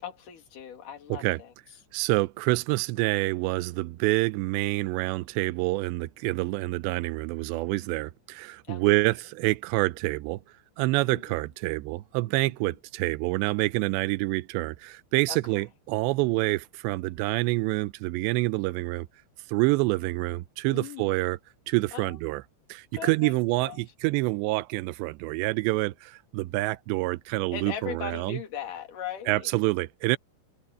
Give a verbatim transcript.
Oh, please do. I love Okay. this. So Christmas Day was the big main round table in the in the in the dining room that was always there, Okay. with a card table, another card table, a banquet table. We're now making a ninety degree turn. Basically, Okay. all the way from the dining room to the beginning of the living room, through the living room, to the Mm. foyer, to the front Oh, door. You couldn't even goodness walk you couldn't even walk in the front door. You had to go in the back door and kinda And loop everybody around. knew that, right? Absolutely. And